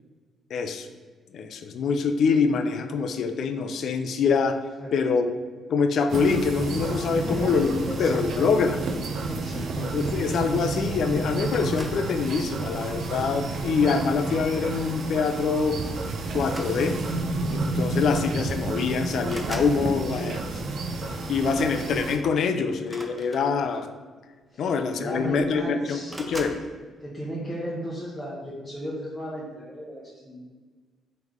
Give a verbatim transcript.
Eso, eso, es muy sutil y maneja como cierta inocencia, pero como el Chapulín, que no, uno no sabe cómo lo, pero lo logra. Es algo así, y a mí, a mí me pareció entretenidísima, la verdad, y además la fui a ver en un teatro cuatro D, entonces las sillas se movían, salía humo, ibas en el tren con ellos, era, no, era la inmersión muy chévere. Te tienen que ver entonces la, el episodio tres nuevamente, ¿verdad?